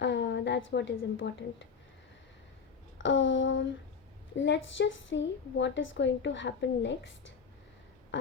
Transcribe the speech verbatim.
Uh, that's what is important. Um, let's just see what is going to happen next.